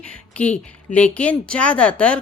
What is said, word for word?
की, लेकिन ज़्यादातर